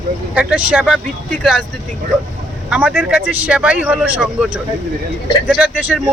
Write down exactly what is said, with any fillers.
একটা সেবা ভিত্তিক রাজনৈতিক দল। আমাদের কাছে সেবাই হলো সংগঠন, যেটা দেশের